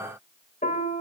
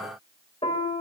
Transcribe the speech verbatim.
(no speech)